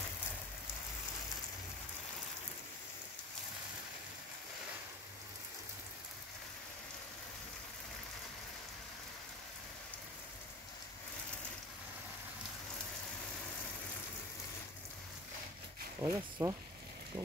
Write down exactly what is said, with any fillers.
Olha só.